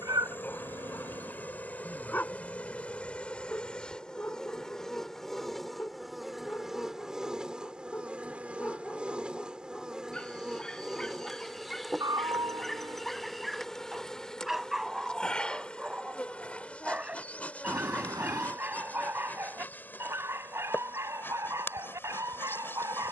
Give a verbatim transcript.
(no speech)